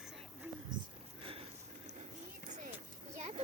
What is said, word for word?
Дивіться, я